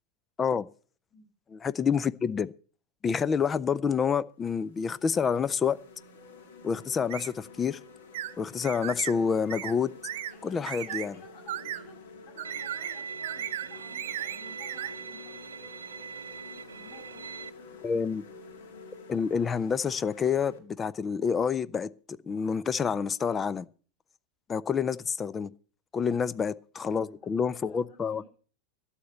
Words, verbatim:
اه، الحتة دي مفيد جدا. بيخلي الواحد برضو ان هو م، بيختصر على نفسه وقت، ويختصر على نفسه تفكير، ويختصر على نفسه مجهود، كل الحاجات دي يعني. أم، ال- الهندسة الشبكية بتاعت ال إيه آي بقت منتشرة على مستوى العالم، بقى كل الناس بتستخدمه، كل الناس بقت خلاص كلهم في غرفة واحدة.